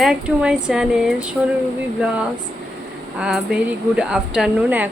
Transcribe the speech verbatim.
back to my channel Sonu Ruby Vlogs. uh, very good afternoon.